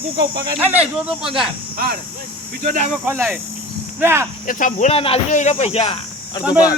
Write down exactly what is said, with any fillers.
હું કહું પગાર નહીં જોતો પગાર હાર બીજો ડાગો ખોલાય ના એ સંભોળા નાલજો એ પૈસા